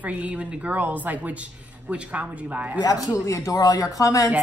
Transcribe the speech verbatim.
for you and the girls, like which which crown would you buy? We absolutely adore all your comments. Yeah.